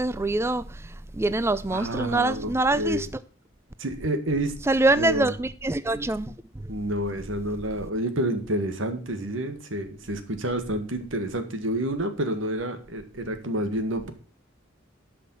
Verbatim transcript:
ruido, vienen los monstruos. ¿No las, no las has eh, visto? sí, he, he visto. Salió en el dos mil dieciocho. No, esa no la. Oye, pero interesante, sí, se, se, se escucha bastante interesante. Yo vi una, pero no era, era que más bien no